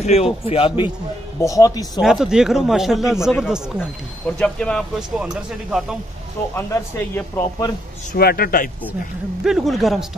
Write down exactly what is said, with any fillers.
फियाद भी बहुत ही सॉफ्ट, मैं तो देख रहा हूँ माशाल्लाह जबरदस्त क्वालिटी। और जबकि मैं आपको इसको अंदर से दिखाता हूँ तो अंदर से ये प्रॉपर स्वेटर टाइप को बिल्कुल गर्म